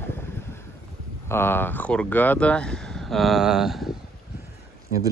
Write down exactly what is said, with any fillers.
Хургада,